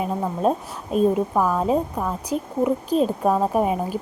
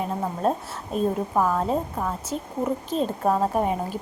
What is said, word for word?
വേണം നമ്മൾ ഈ ഒരു പാല് കാച്ചി കുറുക്കി എടുക്കുക എന്നൊക്കെ വേണമെങ്കിൽ